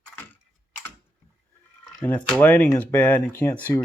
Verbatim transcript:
And if the lighting is bad and you can't see